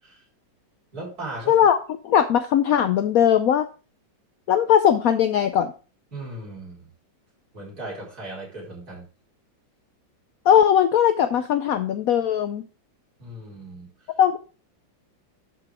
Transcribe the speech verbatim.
แล้วปลาก็ใช่ป่ะกลับมาคำถามเดิมๆว่าแล้วมันผสมพันธุ์ยังไงก่อนอืมเหมือนไก่กับไข่อะไรเกิดก่อนกันเออมันก็เลยกลับมาคำถามเดิมอืมๆก็ต้อง